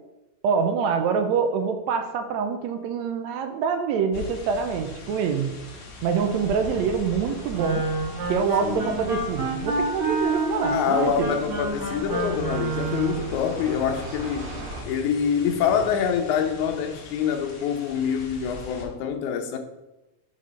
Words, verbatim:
Ó, vamos lá, agora eu vou, eu vou passar para um que não tem nada a ver necessariamente com ele. Mas é um filme brasileiro muito bom, que é o Auto da Compadecida. Você que não viu falar. Ah, o Auto da Compadecida, já foi muito top. Eu acho que ele, ele, ele fala da realidade nordestina do povo humilde de uma forma tão interessante.